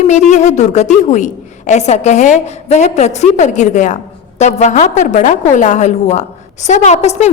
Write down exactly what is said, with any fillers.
मेरी यह दुर्गति हुई। ऐसा कह वह पृथ्वी पर गिर गया। तब वहां पर बड़ा कोलाहल हुआ। सब आपस में